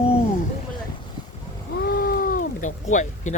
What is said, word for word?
มีดอกกล้วยพี่น้อง